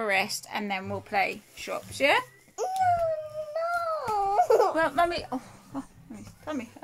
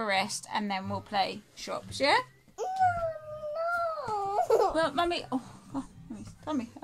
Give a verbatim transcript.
rest and then we'll play shops, yeah? No, no. Well, Mummy, oh, oh, Tommy.